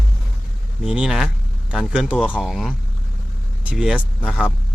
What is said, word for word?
มีนี่นะการเคลื่อนตัวของ ที พี เอส นะครับ